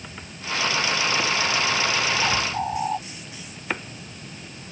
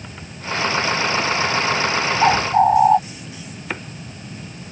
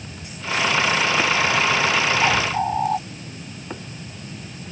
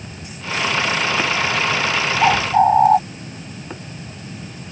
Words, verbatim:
(no speech)